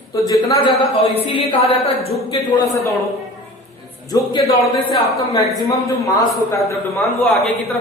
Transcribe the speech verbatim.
तो जितना ज्यादा, और इसीलिए कहा जाता है झुक के थोड़ा सा दौड़ो। झुक के दौड़ने से आपका मैक्सिमम जो मास होता है द्रव्यमान वो आगे की तरफ